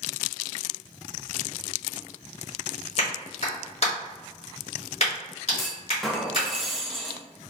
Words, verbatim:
(no speech)